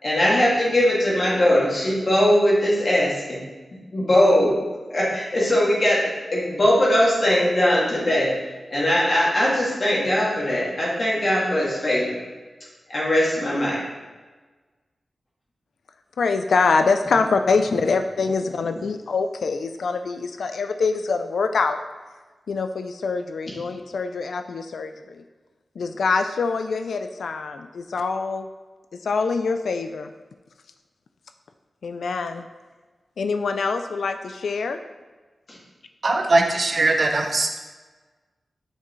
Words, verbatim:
And I have to give it to my daughter. She bold with this asking. Bold. And so we got both of those things done today. And I, I, I just thank God for that. I thank God for his favor. I rest my mind. Praise God. That's confirmation that everything is going to be okay. It's going to be, it's going, everything is going to work out, you know, for your surgery, during your surgery, after your surgery. Just God showing you ahead of time. It's all, it's all in your favor. Amen. Anyone else would like to share? I would like to share that I'm